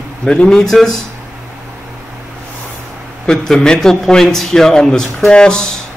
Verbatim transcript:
millimeters. Put the metal point here on this cross.